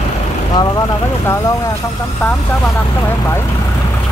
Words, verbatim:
Và bà con nào có nhu cầu luôn nha, không tám tám sáu ba năm sáu bảy bảy.